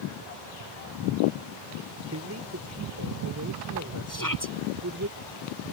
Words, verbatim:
To lead the people away from the lust with wickedness.